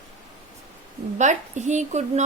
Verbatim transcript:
but he could not